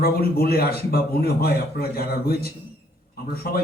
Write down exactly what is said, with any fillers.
বরাবরই বলে আসি বা মনে হয় আপনারা যারা রয়েছেন আমরা সবাই